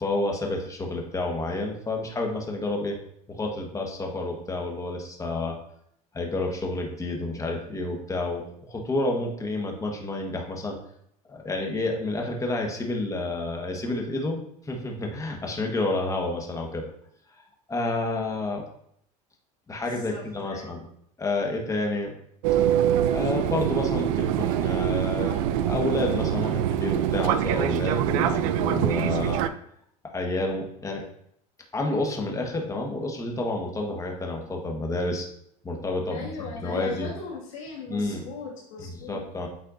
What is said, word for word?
فهو ثابت في الشغل بتاعه معين، فمش حابب مثلا يجرب ايه مخاطرة بقى السفر وبتاع، واللي هو لسه هيجرب شغل جديد ومش عارف ايه وبتاع، وخطورة ممكن ايه ما يضمنش ان هو ينجح مثلا. يعني ايه من الاخر كده هيسيب ال هيسيب اللي في ايده عشان يجري ورا الهوا مثلا او كده. آه ده حاجة زي كده بالظبط. مثلا. آه ايه تاني؟ آه برضه مثلا ممكن يكون آه اولاد مثلا واحد كبير بتاع Once again, مثلا ladies and gentlemen, we're اولاد going to ask that everyone please return. آه عياله يعني عامل اسره من الاخر تمام، والاسره دي طبعا مرتبطه بحاجات تانيه، مرتبطه بمدارس، مرتبطه ايوه، لا بنوادي. ذات عنصريا امم مظبوط مظبوط. بالظبط.